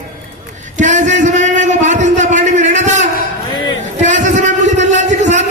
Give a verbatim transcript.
क्या ऐसे समय में मेरे को भारतीय जनता पार्टी में रहना था? क्या ऐसे समय मुझे दल्लाल जी के साथ